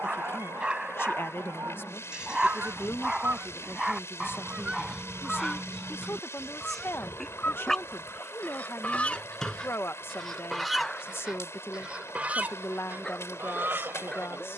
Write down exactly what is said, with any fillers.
If you can, she added in a whisper. It was a gloomy party that went home to the soft evening. You see, he sort of under a spell, enchanted. You know what I mean? Grow up someday, said Cyril bitterly, thumping the lamb down in the grass, the grass.